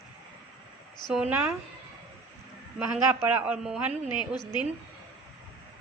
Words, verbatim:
सोना महंगा पड़ा और मोहन ने उस दिन